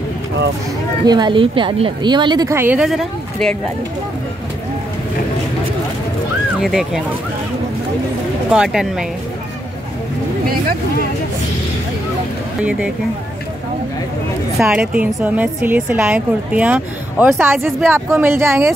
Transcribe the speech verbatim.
ये वाली भी प्यारी लग रही है। ये वाली दिखाइएगा जरा, रेड वाली। ये देखें कॉटन में, ये देखें साढ़े तीन सौ में। इसीलिए सिलाई कुर्तियाँ और साइजेस भी आपको मिल जाएंगे